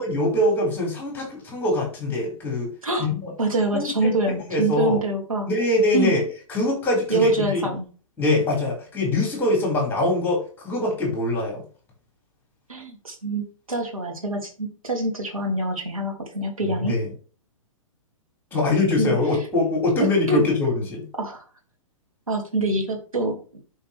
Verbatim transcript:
요 배우가 무슨 상 탄 탄 것 같은데 그 맞아요, 맞아요. 전도연, 전도연 에서 배우가 음. 네네네. 그것까지 그게 근데 여우주연상. 네 맞아요. 그게 뉴스거에서 막 나온 거 그거밖에 몰라요. 진짜 좋아요. 제가 진짜 진짜 좋아하는 영화 중에 하나거든요, 밀양이. 네. 좀 알려주세요. 어 어 어떤 면이 그렇게 좋은지. 아. 아 근데 이것도